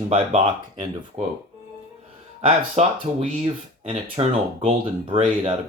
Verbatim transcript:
by Bach, end of quote. I have sought to weave an eternal golden braid out of